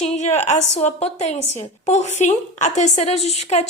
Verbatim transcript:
atinja a sua potência. Por fim, a terceira justificativa